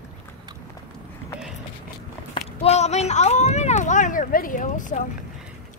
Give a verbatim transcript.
Well, I mean, I'm in a lot of your videos, so.